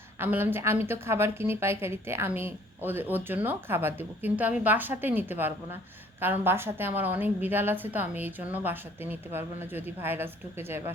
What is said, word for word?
আমি বললাম যে আমি তো খাবার কিনি পাইকারিতে, আমি ওদের ওর জন্য খাবার দেবো, কিন্তু আমি বাসাতে নিতে পারবো না, কারণ বাসাতে আমার অনেক বিড়াল আছে, তো আমি এই জন্য বাসাতে নিতে পারবো না, যদি ভাইরাস ঢুকে যায়।